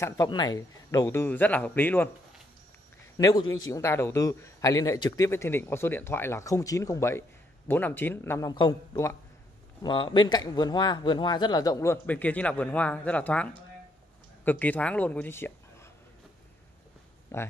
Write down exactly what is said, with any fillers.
sản phẩm này đầu tư rất là hợp lý luôn. Nếu cô chú anh chị chúng ta đầu tư, hãy liên hệ trực tiếp với Thiên Định qua số điện thoại là không chín không bảy bốn năm chín năm năm không, đúng không ạ? Và bên cạnh vườn hoa, vườn hoa rất là rộng luôn. Bên kia chính là vườn hoa rất là thoáng, cực kỳ thoáng luôn cô chú chị ạ. Đây.